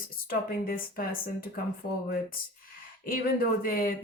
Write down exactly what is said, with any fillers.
stopping this person to come forward, even though they